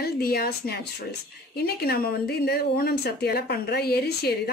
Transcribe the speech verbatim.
தியாஸ் naturals. இன்னைக்கு நம்ம வந்து இந்த ஓணம் சத்தியால பண்ற எரிசேரி